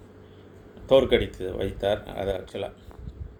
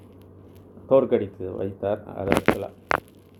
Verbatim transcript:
தோற்கடித்து வைத்தார் அதற்கெல்லாம்.